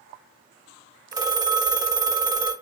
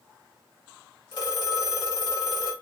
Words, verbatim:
(no speech)